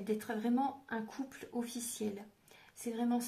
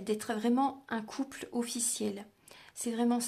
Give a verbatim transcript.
d'être vraiment un couple officiel. C'est vraiment